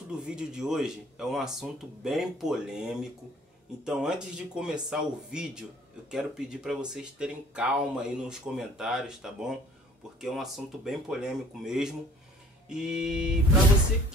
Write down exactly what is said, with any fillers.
do vídeo de hoje é um assunto bem polêmico, então antes de começar o vídeo eu quero pedir para vocês terem calma aí nos comentários, tá bom? Porque é um assunto bem polêmico mesmo. E para você